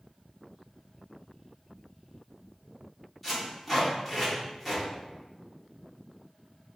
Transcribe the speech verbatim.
(no speech)